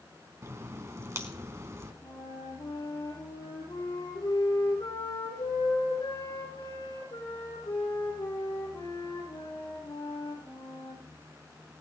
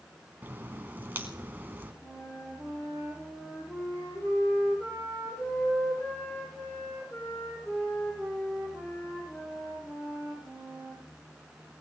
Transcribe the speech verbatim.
(no speech)